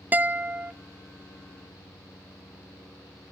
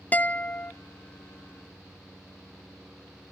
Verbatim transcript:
(no speech)